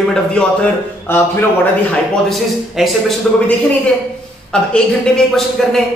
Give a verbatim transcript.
of the author, uh, you know, what are the hypotheses, ऐसे question तो कभी देखे नहीं थे। अब एक घंटे में एक क्वेश्चन करने